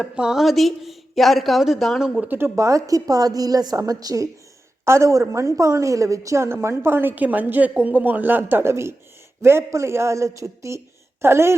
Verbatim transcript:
பாதி யாருக்காவது தானம் கொடுத்துட்டு பாக்கி பாதியில் சமைச்சு அதை ஒரு மண்பானையில் வச்சு அந்த மண்பானைக்கு மஞ்சள் குங்குமம் எல்லாம் தடவி வேப்பிலையால் சுற்றி தலையில்